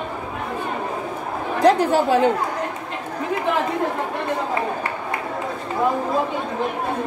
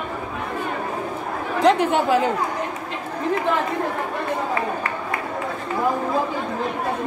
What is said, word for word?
Get this up, I know. You need to